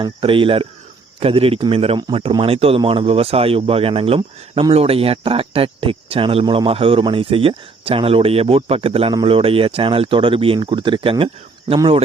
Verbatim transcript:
Trailer, கதிரடிக்கும் இயந்திரம் மற்றும் அனைத்து விதமான விவசாய உபகரணங்களும் நம்மளுடைய டிராக்டர் டெக் சேனல் மூலமாக விற்பனை செய்ய சேனலுடைய போட் பக்கத்தில் நம்மளுடைய சேனல் தொடர்பு எண் கொடுத்துருக்காங்க. நம்மளுடைய